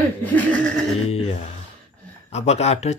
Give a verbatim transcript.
Iya. Apakah ada